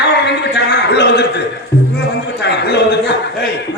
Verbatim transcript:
உள்ள வந்துருச்சு உள்ள வந்து விட்டாங்க உள்ள வந்துருச்சு ஏய்